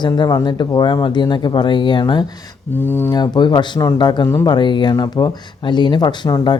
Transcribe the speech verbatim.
ചന്ദ്രൻ വന്നിട്ട് പോയാൽ മതി എന്നൊക്കെ പറയുകയാണ്. പോയി ഭക്ഷണം ഉണ്ടാക്കുമെന്നും പറയുകയാണ്. അപ്പോൾ അലീന ഭക്ഷണം ഉണ്ടാക്കി